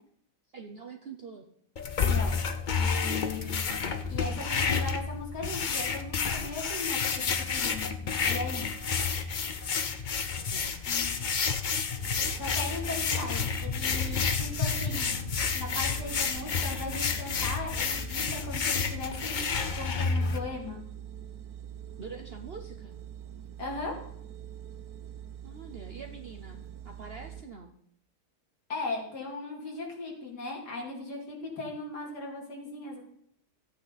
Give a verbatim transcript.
Ele não é cantor. Não. E essa, essa música é linda. E aí? Só tem um detalhe. Ele, tipo assim, na parte da música, ao invés de cantar, ele fica como se ele estivesse contando um poema. Durante a música? Aham. Uhum. Olha, e a menina? Aparece, não? É, tem um videoclipe, né? Aí no videoclipe tem umas gravaçõezinhas